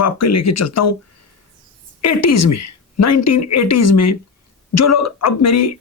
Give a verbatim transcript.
आपको लेके चलता हूँ एटीज़ में, नाइनटीन एटीज़ में जो लोग अब मेरी